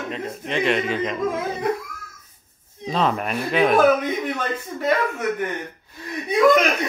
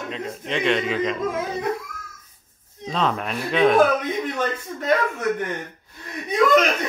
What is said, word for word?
You're good. You're good. You're good. You're good. Nah, man, you're good. You want to leave me like Samantha did. You want to